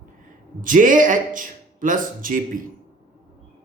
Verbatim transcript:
J H plus J P.